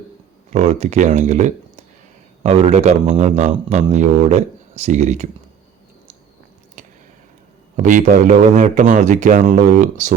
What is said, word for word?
പ്രവർത്തിക്കുകയാണെങ്കിൽ അവരുടെ കർമ്മങ്ങൾ നാം നന്ദിയോടെ സ്വീകരിക്കും. അപ്പോൾ ഈ പരലോക നേട്ടം ആർജിക്കാനുള്ള ഒരു